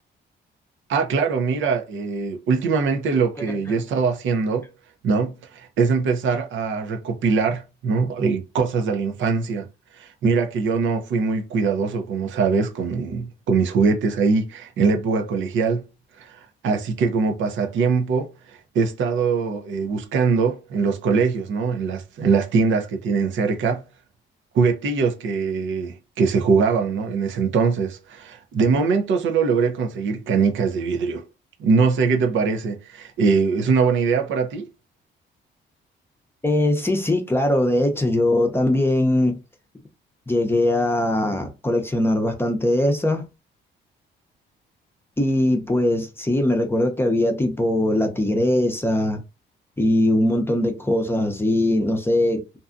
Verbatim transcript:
Ah, claro, mira, eh, últimamente lo que yo he estado haciendo, ¿no? Es empezar a recopilar, ¿no? Eh, cosas de la infancia. Mira que yo no fui muy cuidadoso, como sabes, con, con mis juguetes ahí en la época colegial. Así que como pasatiempo he estado eh, buscando en los colegios, ¿no? En las, en las tiendas que tienen cerca juguetillos que, que se jugaban, ¿no? En ese entonces. De momento solo logré conseguir canicas de vidrio. No sé qué te parece. Eh, ¿es una buena idea para ti? Eh, sí, sí, claro. De hecho, yo también llegué a coleccionar bastante esas. Y pues sí, me recuerdo que había tipo la tigresa y un montón de cosas así, no sé.